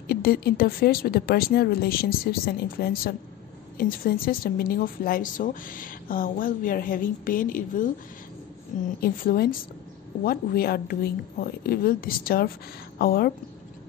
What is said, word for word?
It interferes with the personal relationships and influence of, influences the meaning of life. So uh, while we are having pain, it will um, influence what we are doing, or it will disturb our